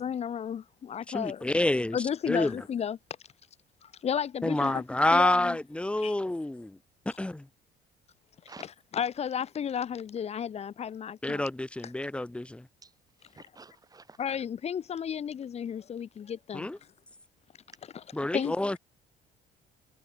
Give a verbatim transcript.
screen around. I can't. Oh, there she go. There she go. You like the picture? Oh my god, no. Alright, cause I figured out how to do it. I had done a private mic. Bad audition, bad audition. Alright, ping some of your niggas in here so we can get them. Hmm? Bro, they all